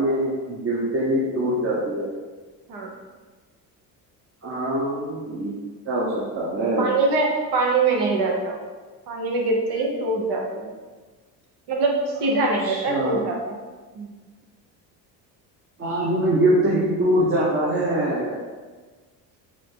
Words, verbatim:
गिरते ही टूट जाती है। हाँ। क्या हो सकता है? पानी में पानी में नहीं रहता, पानी में गिरते ही टूट जाता है, मतलब सीधा नहीं रहता, टूट जाता है। पानी में गिरते ही टूट जाता है।